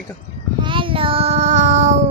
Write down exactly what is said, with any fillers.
Hello.